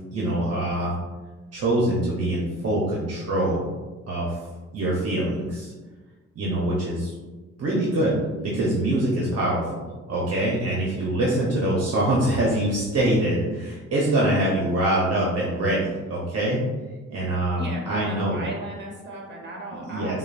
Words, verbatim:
you know, uh, chosen to be in full control of your feelings, you know, which is really good because music is powerful, okay? And if you listen to those songs as you stated, it's gonna have you riled up and ready, okay? And um, Yeah, I being know, violent and stuff, and I don't I don't yes.